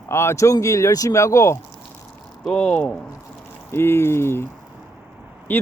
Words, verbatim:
아, 좋은 길 열심히 하고 또 이